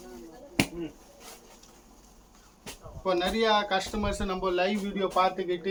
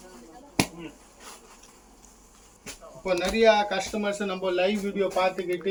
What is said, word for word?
இப்போ நிறையா கஸ்டமர்ஸ் நம்ம லைவ் வீடியோ பார்த்துக்கிட்டு